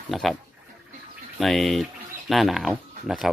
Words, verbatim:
นะครับในหน้าหนาวนะครับ